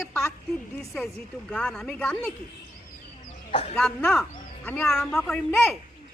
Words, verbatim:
পাত্ৰীত দিছে যিটো গান, আমি গাম নেকি? গাম ন? আমি আৰম্ভ কৰিম দেই।